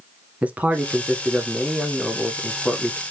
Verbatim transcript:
His party consisted of many young nobles and court retainers.